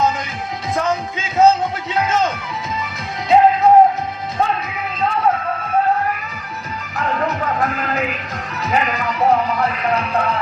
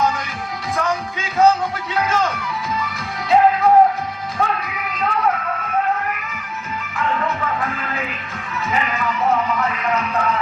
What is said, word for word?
张铁康和们听歌。